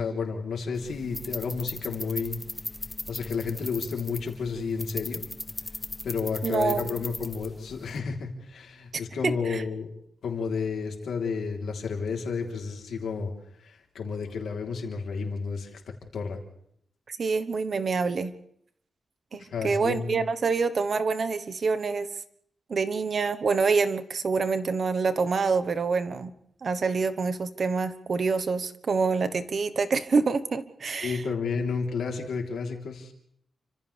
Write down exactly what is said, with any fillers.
Bueno, no sé si te haga música muy... O sea, que a la gente le guste mucho, pues así en serio. Pero acá no. Era broma como... Es como, como de esta de la cerveza, de, pues es así como, como de que la vemos y nos reímos, ¿no? De esta cotorra. Sí, es muy memeable. Es Ah, que, bueno, ya no sí. ha sabido tomar buenas decisiones de niña. Bueno, ella no- que seguramente no la ha tomado, pero bueno, ha salido con esos temas curiosos, como la tetita, creo. Y también un clásico de clásicos.